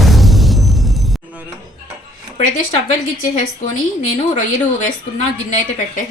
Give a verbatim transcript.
ఇప్పుడైతే స్టవ్ వెలిగించేసేసుకొని నేను రొయ్యలు వేసుకున్న గిన్నె అయితే పెట్టే